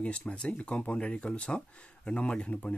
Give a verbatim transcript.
अगेन्स्टमा चाहिँ यो compound radical छ र number लेख्नु पर्ने